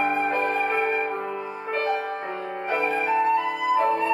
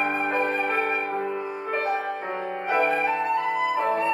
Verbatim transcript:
(no speech)